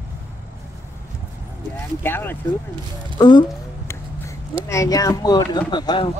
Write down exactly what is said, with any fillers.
Dạ, ăn cháo là sướng. Ừ. Bữa nay nha, mưa nữa mà phải không?